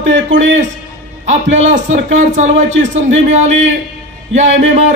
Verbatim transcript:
एकोणीस आपल्याला सरकार चालवायची संधी मिळाली. या एम एम आर